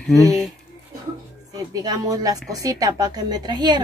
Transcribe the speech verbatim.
y, y digamos las cositas para que me trajeron.